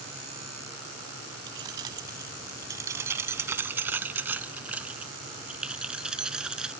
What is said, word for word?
(no speech)